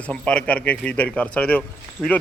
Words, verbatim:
ਸੰਪਰਕ ਕਰਕੇ ਖਰੀਦਦਾਰੀ ਕਰ ਸਕਦੇ ਹੋ। ਵੀਡੀਓ